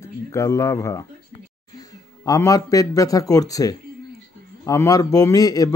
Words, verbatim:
গালাভা। আমার পেট ব্যথা করছে, আমার বমি এবং